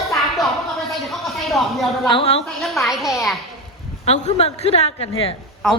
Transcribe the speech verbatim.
สามดอกเขาก็ไปใส่เดี๋ยวเขาก็ใส่ดอกเดียวเดี๋ยวเราใส่กันหลายแพรเอาขึ้นมาขึ้นดากันเถอะเอา